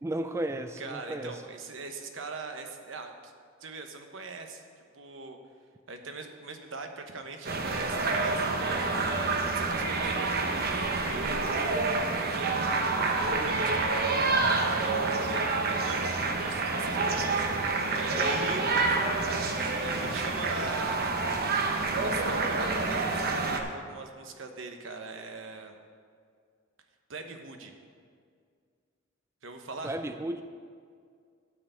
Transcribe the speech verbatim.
Não conheço, não Cara, então, conheço. esse- esses caras. Ah, você vê, você não conhece. Tipo, a gente tem a mesma, mesma idade praticamente, eu não conheço esses caras. É, pode ser que eu escutei já. Que é música brasileira. Eles ganham. É, chama. Nossa, algumas músicas dele, cara. É. Plebe Rude. Já ouviu Plebe falar? Hood?